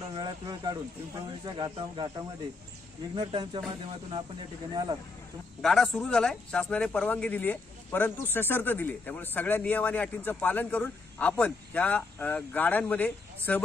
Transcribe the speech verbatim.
वेळात वेळ काढून पिंपळवणीच्या घाटा घाटामध्ये विघ्नर टाइमच्या माध्यमातून आपण या ठिकाणी आलात। गाडा सुरू झालाय, शासनाने परवानगी दिली आहे, परंतु सशर्त दिली आहे, त्यामुळे सगळ्या नियम आणि अटींचं पालन करून आपण या गाड्यांमध्ये सहभागी